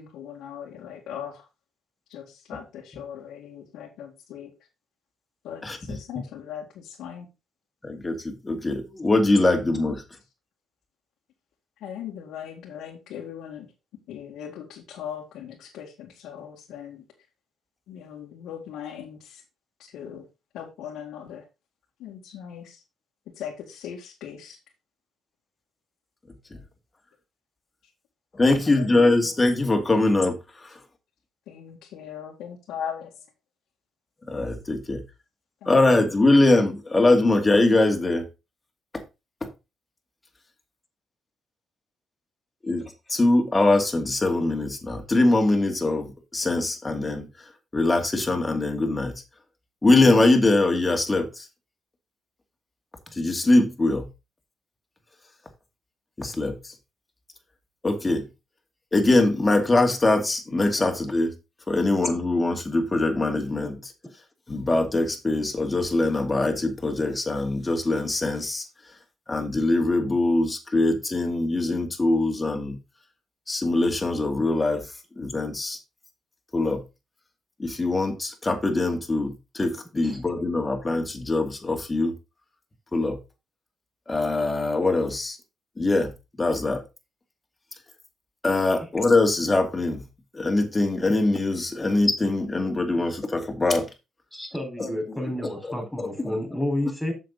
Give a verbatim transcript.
cool now. You're like, oh, just slap the show already. I can sleep. But aside from that, it's fine. I get it. Okay. What do you like the most? I like the vibe. I like everyone being able to talk and express themselves and, you know, rub minds to help one another. It's nice. It's like a safe space. Okay. Thank you, Joyce. Thank you for coming up. Thank you. Thanks for having us. All right, take care. All right, William, Olajumoke, are you guys there? It's two hours, twenty-seven minutes now. Three more minutes of sense and then relaxation and then good night. William, are you there or you have slept? Did you sleep, Will? You slept. Okay. Again, my class starts next Saturday for anyone who wants to do project management in biotech space or just learn about I T projects and just learn sense and deliverables, creating, using tools and simulations of real life events. Pull up. If you want Carpe Diem to take the burden of applying to jobs off you, pull up. Uh, what else? Yeah, that's that. Uh, what else is happening? Anything, any news, anything anybody wants to talk about? Sorry, we're calling you on top of my phone. What will you say?